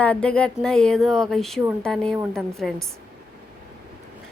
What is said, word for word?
అద్దె కట్టినా ఏదో ఒక ఇష్యూ ఉంటానే ఉంటుంది ఫ్రెండ్స్.